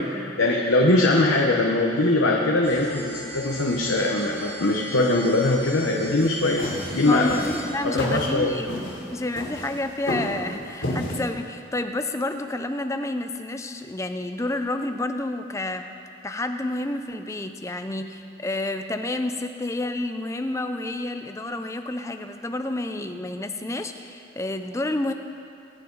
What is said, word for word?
يعني لو دي مش اهم حاجه، لما الجيل اللي بعد كده اللي يمكن الستات مثلا مش مش بتوع جنب ولادها وكده، هيبقى جيل مش كويس، جيل ما اترباش كويس، مش هيبقى في حاجه فيها هتسوي. طيب بس برضو كلامنا ده ما ينسيناش يعني دور الراجل برضو ك كحد مهم في البيت. يعني آه تمام الست هي المهمه وهي الاداره وهي كل حاجه، بس ده برضو ما ما ينسيناش آه الدور المهم